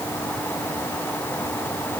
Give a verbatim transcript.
(no speech)